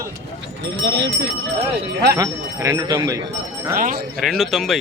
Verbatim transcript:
రెండు తొంభై రెండు తొంభై